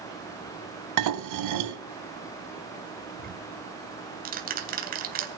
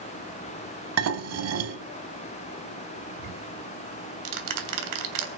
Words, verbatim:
(no speech)